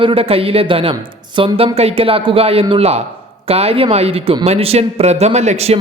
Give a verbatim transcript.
അവരുടെ കയ്യിലെ ധനം സ്വന്തം കൈക്കലാക്കുക എന്നുള്ള കാര്യമായിരിക്കും മനുഷ്യൻ പ്രഥമ ലക്ഷ്യം